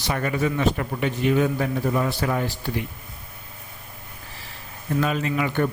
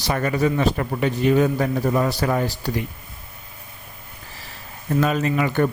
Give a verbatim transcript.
സകലതും നഷ്ടപ്പെട്ട ജീവിതം തന്നെ തുലാസിലായ സ്ഥിതി. എന്നാൽ നിങ്ങൾക്ക്